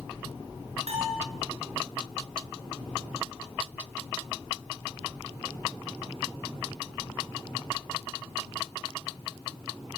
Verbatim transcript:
(no speech)